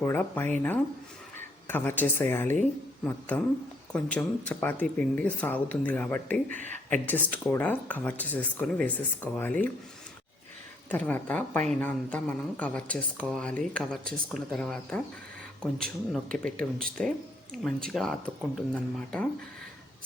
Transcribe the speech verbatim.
కూడా పైన కవర్ చేసేయాలి మొత్తం. కొంచెం చపాతీ పిండి సాగుతుంది కాబట్టి అడ్జస్ట్ కూడా కవర్ చేసేసుకొని వేసేసుకోవాలి. తర్వాత పైన అంతా మనం కవర్ చేసుకోవాలి. కవర్ చేసుకున్న తర్వాత కొంచెం నొక్కి పెట్టి ఉంచితే మంచిగా అతుక్కుంటుందన్నమాట.